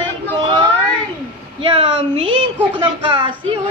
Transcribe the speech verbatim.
Corn! Yummy! Cook ng kasi.